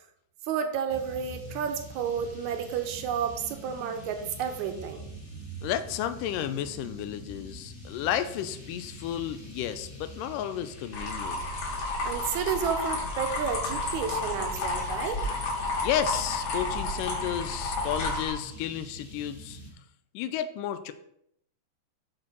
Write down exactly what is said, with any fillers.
Food delivery, transport, medical shops, supermarkets, everything. That's something I miss in villages. Life is peaceful, yes, but not always convenient. And cities offer better education as well, right? Yes, coaching centers, colleges, skill institutes, you get more cho-